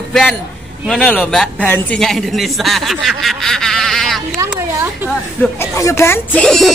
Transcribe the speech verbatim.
Ben, ngono lho Mbak, Banci-nya Indonesia. Bilang lo ya. Loh, ayo Banci.